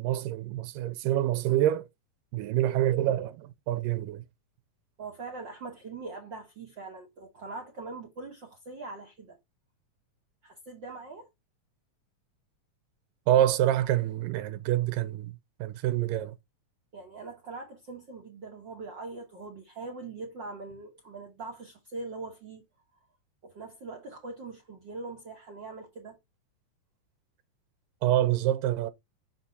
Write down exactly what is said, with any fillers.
مصر المصر- السينما المصريه بيعملوا حاجه كده حوار جامد يعني. هو فعلا احمد حلمي ابدع فيه فعلا، واقتنعت كمان بكل شخصيه على حده. حسيت ده معايا. اه الصراحه كان يعني بجد كان كان فيلم جامد. يعني انا اقتنعت بسمسم جدا، وهو بيعيط وهو بيحاول يطلع من من الضعف الشخصيه اللي هو فيه، وفي نفس الوقت اخواته مش مدين له مساحه انه يعمل كده. اه بالظبط. انا